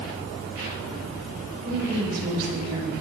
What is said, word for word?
Maybe he's mostly very